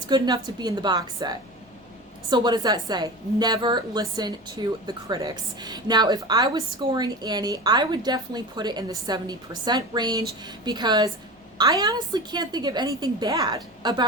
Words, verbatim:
good enough to be in the box set. So what does that say? Never listen to the critics. Now, if I was scoring Annie, I would definitely put it in the seventy percent range, because I honestly can't think of anything bad about